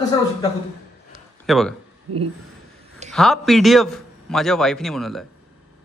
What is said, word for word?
कसं राहू शकता दाखवतो. हे बघा, हा पीडीएफ माझ्या वाईफने बनवलाय.